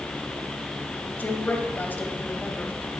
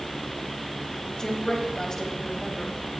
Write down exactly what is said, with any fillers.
Didn't recognize it, remember.